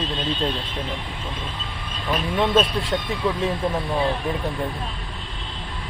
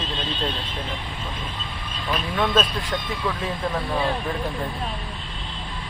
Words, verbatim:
ಇದು ನಡೀತಾ ಇದೆ ಅಷ್ಟೇ. ನಾನು ಅವನು ಇನ್ನೊಂದಷ್ಟು ಶಕ್ತಿ ಕೊಡಲಿ ಅಂತ ನಾನು ಬೇಡ್ಕೊತಾ ಇದ್ದೀನಿ.